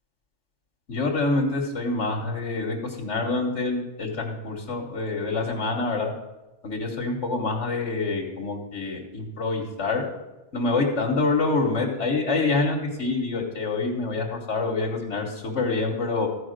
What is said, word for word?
Yo realmente soy más de, de cocinar durante el, el transcurso de, de la semana, ¿verdad? Aunque yo soy un poco más de como que improvisar. No me voy tanto por lo gourmet. Hay, hay días en los que sí digo, che, hoy me voy a esforzar o voy a cocinar súper bien, pero